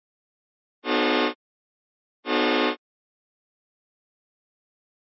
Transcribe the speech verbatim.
(no speech)